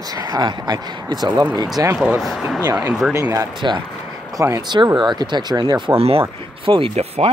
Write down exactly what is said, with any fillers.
Uh, I, it's a lovely example of, you know, inverting that uh, client-server architecture and therefore more fully defined